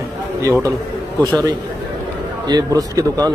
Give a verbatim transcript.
ये hotel koshari, ये broast की दुकान